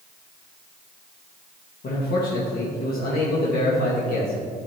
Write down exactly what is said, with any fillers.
But unfortunately, he was unable to verify the guess.